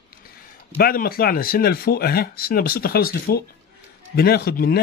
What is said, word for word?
بعد ما طلعنا سنه لفوق اهي، سنه بسيطه خالص لفوق، بناخد منها